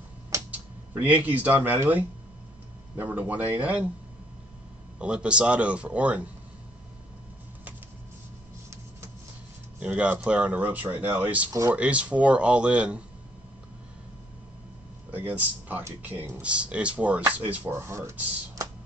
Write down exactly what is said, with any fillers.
For the Yankees, Don Mattingly, number to one ninety-nine. Olympus Auto for Oren. And we got a player on the ropes right now. Ace four, Ace four, all in against Pocket Kings. Ace four is Ace four of Hearts.